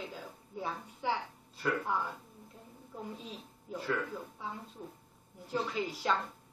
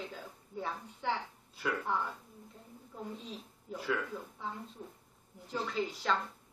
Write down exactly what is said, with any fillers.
的良善是啊，跟公益有有帮助，你就可以相